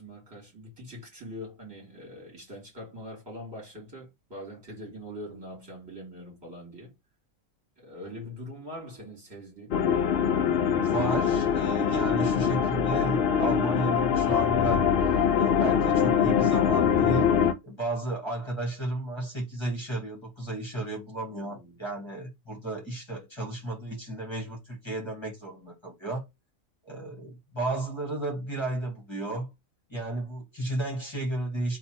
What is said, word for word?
arkadaş gittikçe küçülüyor. Hani e, işten çıkartmalar falan başladı. Bazen tedirgin oluyorum, ne yapacağımı bilemiyorum falan diye. E, öyle bir durum var mı senin sezdiğin? Var. Ee, yani şu şekilde Almanya'nın şu anda e, bence çok iyi bir zaman değil. Bazı arkadaşlarım var sekiz ay iş arıyor, dokuz ay iş arıyor, bulamıyor. Yani burada işte çalışmadığı için de mecbur Türkiye'ye dönmek zorunda kalıyor. Ee, bazıları da bir ayda buluyor. Yani bu kişiden kişiye göre değişiyor.